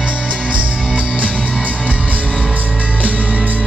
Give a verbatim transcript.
(no speech)